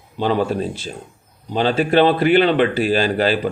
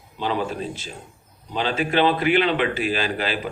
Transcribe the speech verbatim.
మనము అతనించాము. మన అతిక్రమ క్రియలను బట్టి ఆయన గాయపరిచాడు.